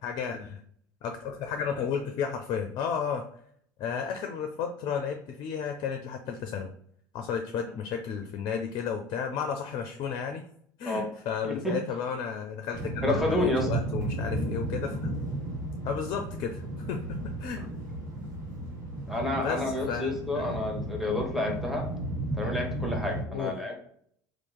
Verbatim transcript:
حاجة. أكتر أكتر حاجة أنا طولت فيها حرفيا آه آه آه، آخر فترة لعبت فيها كانت لحد تالتة ثانوي. حصلت شوية مشاكل في النادي كده وبتاع، بمعنى صح مشونا يعني. اه. فمن ساعتها بقى وأنا دخلت جامعة رفضوني ولقيت اصلا. وقت ومش عارف إيه وكده ف... آه بالظبط كده. انا انا بس ف بص يا اسطى، انا الرياضات اللي لعبتها تقريبا لعبت كل حاجه. انا قول. لعبت